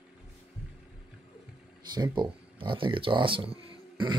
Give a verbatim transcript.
Simple. I think it's awesome.